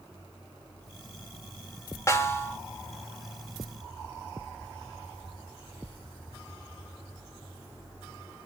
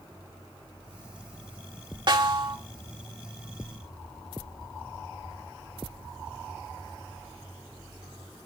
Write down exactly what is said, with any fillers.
(no speech)